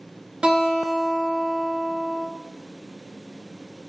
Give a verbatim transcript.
(no speech)